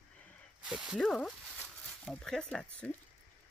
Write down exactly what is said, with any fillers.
Fait que là, on presse là-dessus.